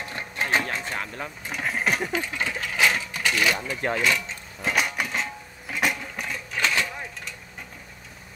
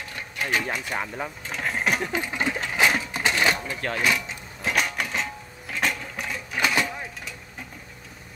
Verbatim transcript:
Hay gì ăn xàm vậy lắm. Chị ảnh nó chơi vậy lắm.